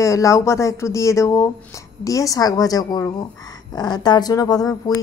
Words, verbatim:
লাউ পাতা একটু দিয়ে দেবো, দিয়ে শাক ভাজা করব। তার জন্য প্রথমে পুঁই